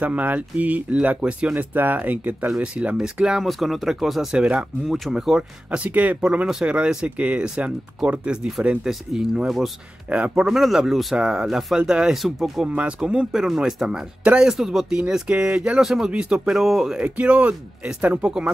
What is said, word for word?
está mal, y la cuestión está en que tal vez si la mezclamos con otra cosa se verá mucho mejor. Así que por lo menos se agradece que sean cortes diferentes y nuevos. Uh, por lo menos la blusa, la falda es un poco más común, pero no está mal. Trae estos botines que ya los hemos visto, pero eh, quiero estar un poco más